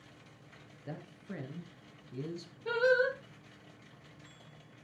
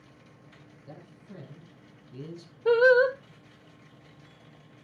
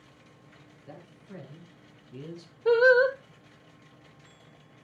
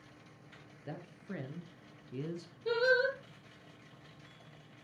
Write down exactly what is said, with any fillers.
That friend is...